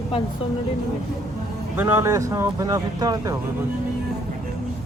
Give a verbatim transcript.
ਪੰਜ ਸੌ ਨੜਿਨਵੇਂ। ਬਿਨਾਂ ਲੈਸਾਂ ਬਿਨਾਂ ਫਿੱਟਾਂ ਵਾਲੇ ਤੇ ਹੋਵੇ ਕੋਈ।